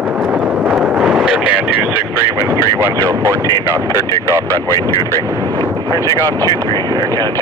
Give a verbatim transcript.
Air Canada two six three, wind three one zero, fourteen knots, clear takeoff, runway two three. Clear takeoff two three, Air Canada